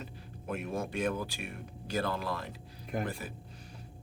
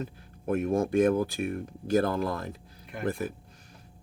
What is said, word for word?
or you won't be able to get online okay. with it.